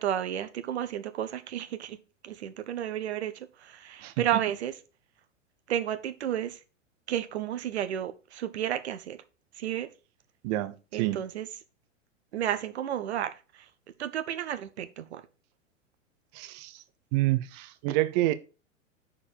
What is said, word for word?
todavía estoy como haciendo cosas que, que, que siento que no debería haber hecho, pero a veces tengo actitudes que es como si ya yo supiera qué hacer, ¿sí ves? Ya, sí. Entonces me hacen como dudar. ¿Tú qué opinas al respecto, Juan? Mm, Mira que